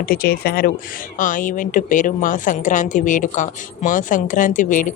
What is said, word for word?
చేశారు. ఆ ఈవెంట్ పేరు మా సంక్రాంతి వేడుక. మా సంక్రాంతి వేడుక